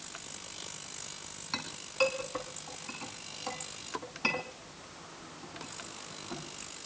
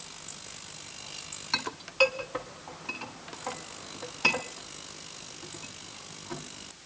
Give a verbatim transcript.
(no speech)